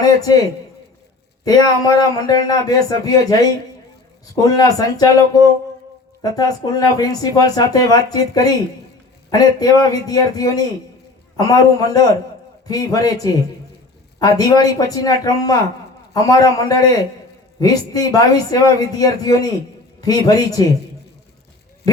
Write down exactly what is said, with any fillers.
છે ત્યાં અમારા મંડળના બે સભ્યો જઈ સ્કૂલના સંચાલકો તથા સ્કૂલના પ્રિન્સિપાલ સાથે વાતચીત કરી અને તેવા વિદ્યાર્થીઓની અમારું મંડળ ફી ભરે છે। આ દિવાળી પછીના ટ્રમમાં અમારા મંડળે વીસ થી બાવીસ એવા વિદ્યાર્થીઓની ફી ભરી છે।